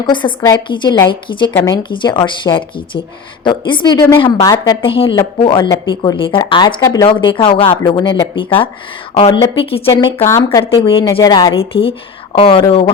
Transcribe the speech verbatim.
को सब्सक्राइब कीजिए, लाइक कीजिए, कमेंट कीजिए और शेयर कीजिए। तो इस वीडियो में हम बात करते हैं लप्पू और लप्पी को लेकर। आज का ब्लॉग देखा होगा आप लोगों ने लप्पी का, और लप्पी किचन में काम करते हुए नजर आ रही थी और